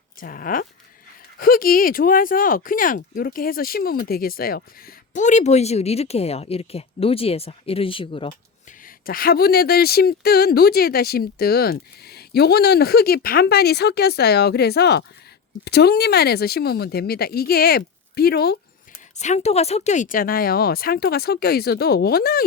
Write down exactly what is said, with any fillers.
자, 흙이 좋아서 그냥 이렇게 해서 심으면 되겠어요. 뿌리 번식을 이렇게 해요. 이렇게 노지에서 이런 식으로. 자, 화분에다 심든 노지에다 심든 요거는 흙이 반반이 섞였어요. 그래서 정리만 해서 심으면 됩니다. 이게 비록 상토가 섞여 있잖아요. 상토가 섞여 있어도 워낙